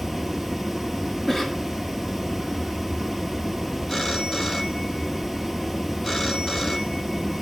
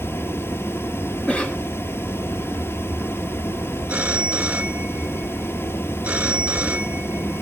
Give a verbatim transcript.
(no speech)